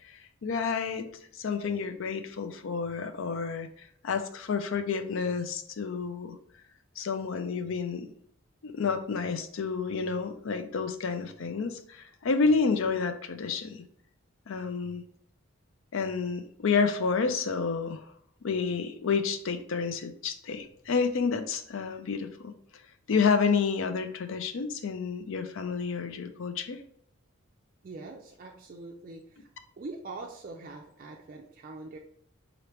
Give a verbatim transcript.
Write something you're grateful for, or ask for forgiveness to someone you've been not nice to, you know, like those kind of things. I really enjoy that tradition. Um, and we are four, so we we each take turns each day. I think that's uh, beautiful. Do you have any other traditions in your family or your culture? Yes, absolutely. We also have advent calendar.